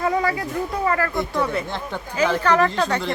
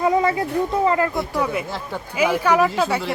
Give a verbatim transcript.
ভালো লাগে দ্রুত অর্ডার করতে হবে। এই কালারটা দেখেন